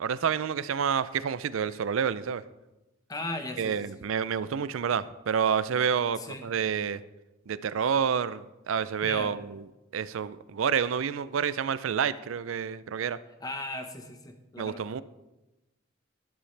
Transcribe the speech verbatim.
Ahora estaba viendo uno que se llama, que es famosito, el Solo Leveling, ¿sabes? Ah, ya sí, sí, Que sí. me, me gustó mucho, en verdad. Pero a veces veo cosas Sí, de, de terror, a veces ya. veo eso, gore. Uno vi uno gore que se llama Elfen Light, creo que, creo que era. Ah, sí, sí, sí. Me gustó Claro. mucho.